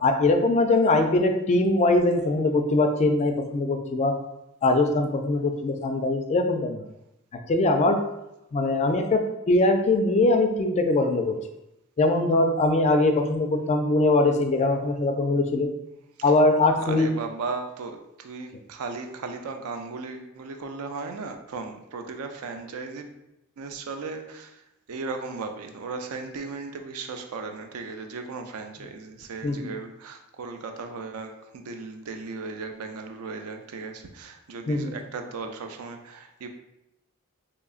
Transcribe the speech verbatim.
আর এরকম না যে আমি আইপিএলের টিম ওয়াইজ আমি পছন্দ করছি বা চেন্নাই পছন্দ করছি বা রাজস্থান পছন্দ করছি বা সানরাইজ, এরকমটা না। অ্যাকচুয়ালি আমার মানে আমি একটা প্লেয়ারকে নিয়ে আমি টিমটাকে পছন্দ করছি। যেমন ধর আমি আগে পছন্দ করতাম পুনে ওয়ারিসিংকে, কারণ ওখানে সদাপন ছিল। আবার আর আরে বাবা, তো তুই খালি খালি তো গাঙ্গুলি গুলি করলে হয় না। ফ্রম- প্রতিটা ফ্র্যাঞ্চাইজি চলে এইরকম ভাবেই। ওরা সেন্টিমেন্টে বিশ্বাস করে না, ঠিক আছে? যে কোনো ফ্র্যাঞ্চাইজি, সে আজকে কলকাতা হয়ে যাক, দিল- দিল্লি হয়ে যাক, বেঙ্গালুরু হয়ে যাক, ঠিক আছে? যদি একটা দল সবসময়